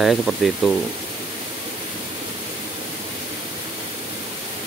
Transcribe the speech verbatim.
Saya seperti itu.